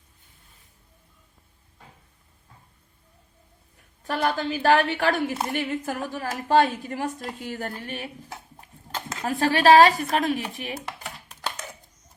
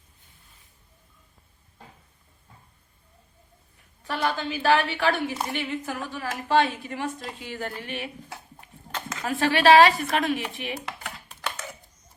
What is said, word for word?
चला आता मी डाळ बी काढून घेतलेली मिक्सर मधून आणि पहा ही किती मस्तपैकी झालेली आहे आणि सगळी डाळ अशीच काढून घ्यायची आहे.